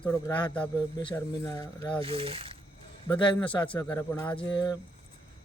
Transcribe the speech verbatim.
થોડોક રાહત આપે, બે ચાર મહિના રાહ જોઈએ, બધા એમને સાથ સહકાર. પણ આજે